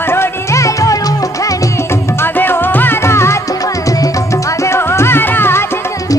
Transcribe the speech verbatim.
(no speech)